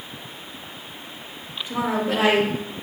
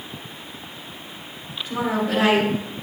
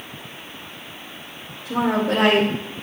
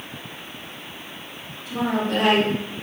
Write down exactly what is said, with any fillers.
Tomorrow, but I